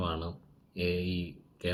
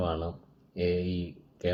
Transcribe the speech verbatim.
വേണം ഈ